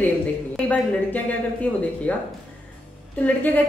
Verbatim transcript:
प्रेम देखनी है। कई बार लड़कियां क्या करती है वो देखिएगा, तो लड़कियां